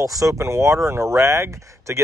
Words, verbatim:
soap and water and a rag to get